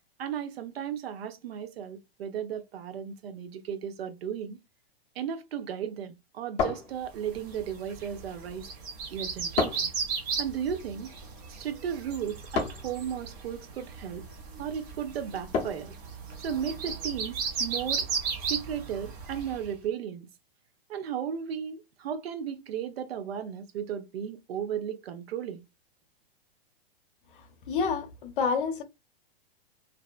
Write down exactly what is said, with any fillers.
And I sometimes ask myself whether the parents and educators are doing enough to guide them or just uh, letting the devices uh, rise your generation. And do you think stricter rules at home or schools could help or it could the backfire? So make the teens more secretive and uh, rebellious. And how do we how can we create that awareness without being overly controlling? Yeah, balance